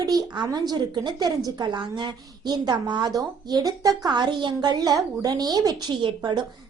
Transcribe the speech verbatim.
எப்படி அமைஞ்சிருக்குன்னு தெரிஞ்சுக்கலாங்க. இந்த மாதம் எடுத்த காரியங்கள்ல உடனே வெற்றி ஏற்படும்.